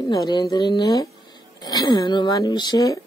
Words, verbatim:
नरेंद्र ने हनुमान विषय